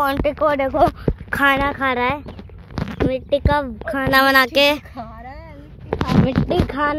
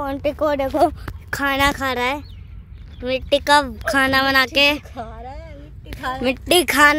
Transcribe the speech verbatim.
Monty को देखो खाना खा रहा है, मिट्टी का खाना बना के, मिट्टी खाना